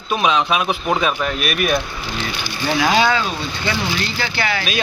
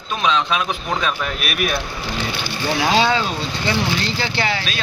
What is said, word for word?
तो इमरान खान को सपोर्ट करता है, ये भी है। ये ठीक है ना, उसका उंगली का क्या है? नहीं